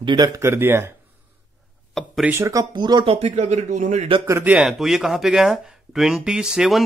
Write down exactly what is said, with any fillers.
Deduct कर दिया है। अब प्रेशर का पूरा टॉपिक अगर उन्होंने डिडक्ट कर दिया है तो ये कहां पे गया है, सत्ताईस